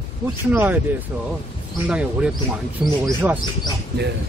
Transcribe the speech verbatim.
꽃춘화에 대해서 상당히 오랫동안 주목을 해왔습니다. 네.